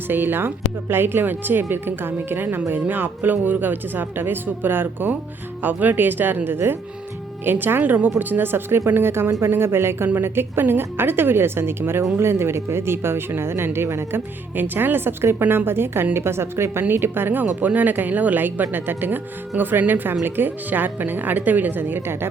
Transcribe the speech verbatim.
செய்யலாம். இப்போ பிளைட்டில் வச்சு எப்படி இருக்குன்னு காமிக்கிறேன். நம்ம எதுவுமே அப்பளம் ஊறுகாய் வச்சு சாப்பிட்டாவே சூப்பராக இருக்கும். அவ்வளோ டேஸ்ட்டாக இருந்தது. என் சேனல் ரொம்ப பிடிச்சிருந்தா சப்ஸ்கிரைப் பண்ணுங்கள், கமெண்ட் பண்ணுங்கள், பெல் ஐக்கான் பண்ண கிளிக் பண்ணுங்கள். அடுத்த வீடியோவில் சந்திக்கும் வரை உங்களை இந்த வீடியோ பேர் தீபா விஸ்வநாதன். நன்றி, வணக்கம். என் சேனலை சப்ஸ்கிரைப் பண்ணாமல் பார்த்தீங்கன்னா கண்டிப்பாக சப்ஸ்கிரைப் பண்ணிட்டு பாருங்கள். உங்கள் பொண்ணான கையில் ஒரு லைக் பட்டனை தட்டுங்க. உங்கள் ஃப்ரெண்ட் அண்ட் ஃபேமிலிக்கு ஷேர் பண்ணுங்கள். அடுத்த வீடியோ சந்திக்கிற டாட்டா.